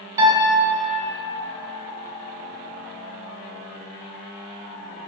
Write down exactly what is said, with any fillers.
(no speech)